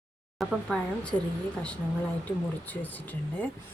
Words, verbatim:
അപ്പം പഴം ചെറിയ കഷ്ണങ്ങളായിട്ട് മുറിച്ച് വെച്ചിട്ടുണ്ട്.